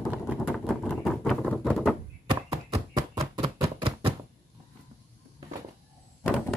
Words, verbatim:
(no speech)